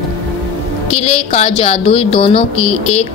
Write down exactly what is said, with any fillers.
किले का जादुई दोनों की एक